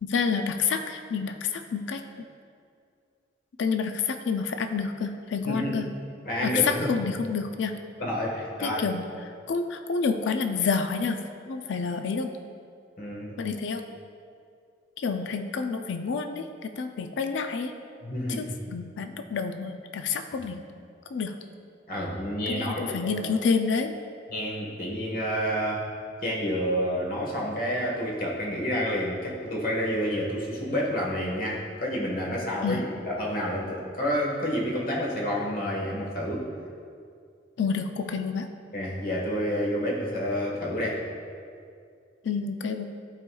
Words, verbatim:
Thật ra là đặc sắc ấy, mình đặc sắc một cách tất nhiên là đặc sắc nhưng mà phải ăn được cơ, phải ngon cơ, Ừm, phải ăn đặc được, sắc đúng không thì hông? không được nha. Rồi, Cái, rồi. kiểu, cũng cũng nhiều quán làm dở ấy nhỉ, không phải là ấy đâu. Bạn thấy Ừm. thế không? Kiểu, thành công nó phải ngon ấy, người ta phải quay lại ấy, chứ ừm, bán lúc đầu mà đặc sắc không thì không được. Ừ, Tôi nghe nghĩ là nói cũng phải nghiên cứu thêm đấy. nghe tự nhiên, ơ, Trang vừa nói xong cái tui chợt nghĩ ra liền, chắc tui phải đi bây giờ tui s xuống bếp tui làm liền nha. Có gì mình làm nói sau ấy, Ừm. đợt hôm nào là t có có dịp đi công tác lên Sài Gòn mời một thử. Ồ, được, ô kê luôn bạn. Kê, giờ tui vô bếp tui th thử đây. Ừm, ô kê.